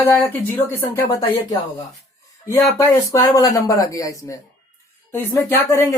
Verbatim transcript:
जाएगा कि जीरो की संख्या बताइए क्या होगा। ये आपका स्क्वायर वाला नंबर आ गया इसमें। तो इसमें क्या करेंगे,